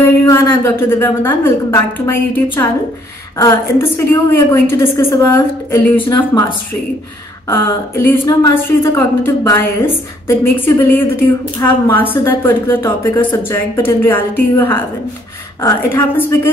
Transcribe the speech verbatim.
Hello everyone, I'm Doctor Divya Madan. Welcome back to my YouTube channel. Uh, in this video, we are going to discuss about illusion of mastery. Uh, illusion of mastery is a cognitive bias that makes you believe that you have mastered that particular topic or subject, but in reality you haven't. Uh, it happens because